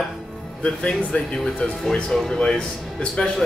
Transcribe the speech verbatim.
The things they do with those voice overlays, especially